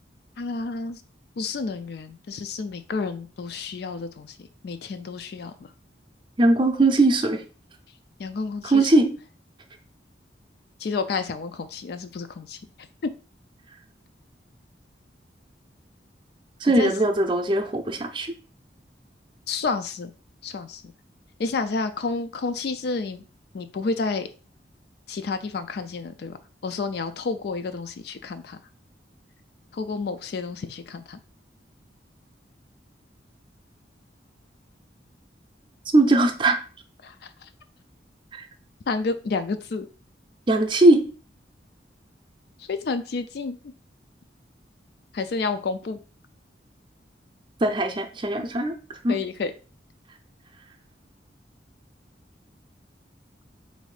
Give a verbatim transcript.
它不是能源，但是是每个人都需要的东西，每天都需要的。阳光、空气、水、阳光、空气、水。空气、其实我刚才想问空气，但是不是空气。所以人没有这东西会活不下去。算是算是。你想一下，空空气是你你不会在其他地方看见的，对吧？我说你要透过一个东西去看它，透过某些东西去看它。塑胶袋。三个两个字。氧气。非常接近。还是你要我公布？再猜一下，想想看。可以可以。